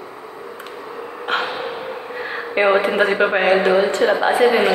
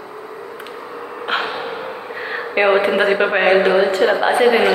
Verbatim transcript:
Io ho tentato di preparare il dolce, la base è venuta